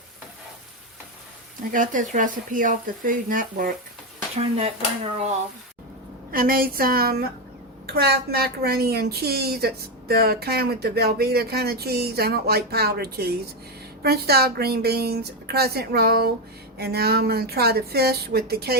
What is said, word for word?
I got this recipe off the Food Network. Turn that burner off. I made some Kraft macaroni and cheese. It's the kind with the Velveeta kind of cheese. I don't like powdered cheese. French style green beans, crescent roll, and now I'm going to try the fish with the cake.